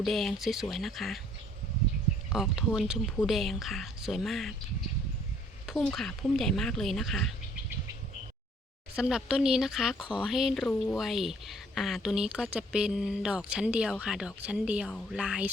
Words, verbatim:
แดงสวยๆนะคะออกโทนชมพูแดงค่ะสวยมากพุ่มค่ะพุ่มใหญ่มากเลยนะคะสำหรับต้นนี้นะคะขอให้รวยอ่าตัวนี้ก็จะเป็นดอกชั้นเดียวค่ะดอกชั้นเดียวลาย